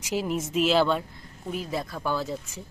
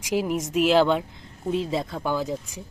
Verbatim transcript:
নিচ দিয়ে আবার কুড়ির দেখা পাওয়া যাচ্ছে।